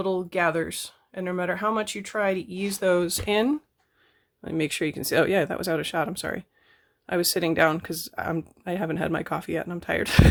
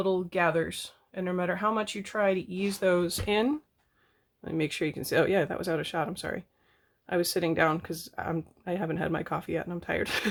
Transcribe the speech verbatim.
little gathers, and no matter how much you try to ease those in, let me make sure you can see. Oh yeah, that was out of shot. I'm sorry. I was sitting down because I'm I haven't had my coffee yet and I'm tired.